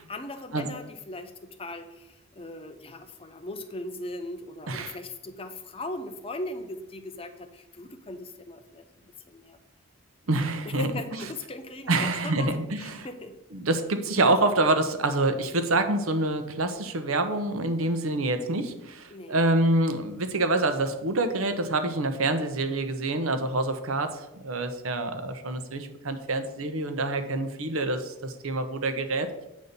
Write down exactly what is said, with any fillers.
andere Männer, Also die vielleicht total, äh, ja, voller Muskeln sind oder oder vielleicht sogar Frauen, 'ne Freundin, ges die gesagt hat: „Du, du könntest ja mal vielleicht 'n bisschen mehr Muskeln kriegen“, weißt du? Das gibt's sicher auch oft, aber das also, ich würde sagen, so 'ne klassische Werbung in dem Sinne jetzt nicht. Ne. Ähm, witzigerweise also, das Rudergerät, das habe ich in 'ner Fernsehserie gesehen, also „House of Cards“, äh, ist ja schon 'ne ziemlich bekannte Fernsehserie und daher kennen viele das das Thema Rudergerät.